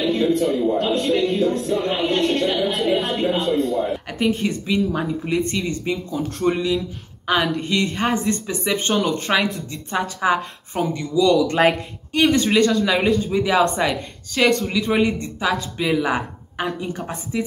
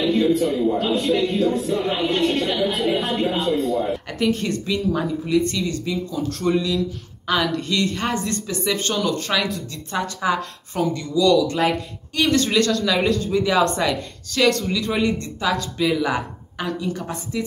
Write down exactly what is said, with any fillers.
Let me tell you why. Let me tell you why. I think he's being manipulative, he's being controlling, and he has this perception of trying to detach her from the world. Like, if this relationship, na relationship with the outside, Shex will literally detach Bella and incapacitate